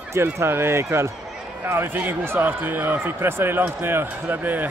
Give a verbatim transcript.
Enkelt her i kveld. Ja, vi fikk en god start. Vi fikk presset de langt ned. Det ble